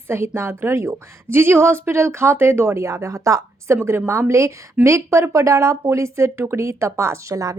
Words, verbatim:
સહિતના અગ્રણીઓ જીજી હોસ્પિટલ ખાતે દોડી આવ્યા હતા. સમગ્ર મામલે મેઘપર પડાણા પોલીસ ટુકડી તપાસ ચલાવી